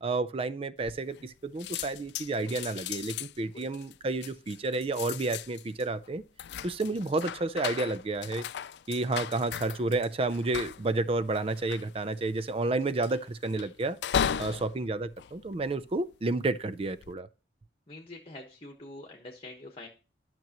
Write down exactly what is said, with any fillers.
अ, offline में पैसे अगर किसी को दूँ तो शायद ये चीज़ आइडिया ना लगे। लेकिन पेटीएम का ये जो फ़ीचर है या और भी ऐप में फ़ीचर आते हैं, तो इससे मुझे बहुत अच्छा से आइडिया लग गया है कि हाँ, कहाँ खर्च हो रहे हैं। अच्छा मुझे बजट और बढ़ाना चाहिए, घटाना चाहिए। जैसे ऑनलाइन में ज़्यादा खर्च करने लग गया अ, शॉपिंग ज़्यादा करता हूँ, तो मैंने उसको लिमिटेड कर दिया है थोड़ा। Means it helps you to understand your